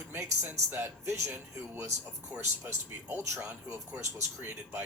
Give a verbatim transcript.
It makes sense that Vision, who was of course supposed to be Ultron, who of course was created by